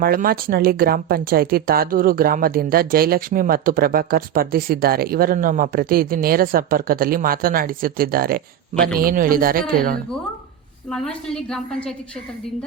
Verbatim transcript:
ಮಳಮಾಚ್ನಹಳ್ಳಿ ಗ್ರಾಮ ಪಂಚಾಯಿತಿ ತಾದೂರು ಗ್ರಾಮದಿಂದ ಜಯಲಕ್ಷ್ಮಿ ಮತ್ತು ಪ್ರಭಾಕರ್ ಸ್ಪರ್ಧಿಸಿದ್ದಾರೆ. ಇವರನ್ನು ನಮ್ಮ ಪ್ರತಿನಿಧಿ ನೇರ ಸಂಪರ್ಕದಲ್ಲಿ ಮಾತನಾಡಿಸುತ್ತಿದ್ದಾರೆ. ಬನ್ನಿ ಏನು ಹೇಳಿದ್ದಾರೆ ಕೇಳೋಣ. ಮಳಮಾಚ್ನಹಳ್ಳಿ ಗ್ರಾಮ ಪಂಚಾಯಿತಿ ಕ್ಷೇತ್ರದಿಂದ